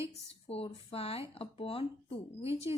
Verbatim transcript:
six four five upon two, which is